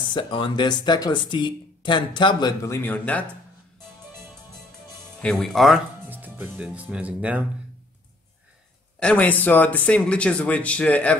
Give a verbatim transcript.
on this Teclas T ten tablet, believe me or not. Here we are. Just to put this music down. Anyway, so the same glitches which uh,